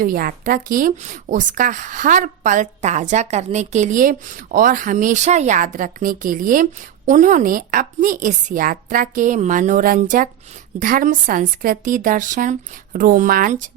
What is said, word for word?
जो यात्रा की उसका हर पल ताजा करने के लिए और हमेशा याद रखने के लिए उन्होंने अपनी इस यात्रा के मनोरंजक धर्म, संस्कृति, दर्शन, रोमांच,